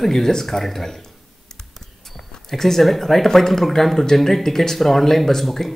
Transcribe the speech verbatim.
gives us current value. Exercise seven. Write a Python program to generate tickets for online bus booking.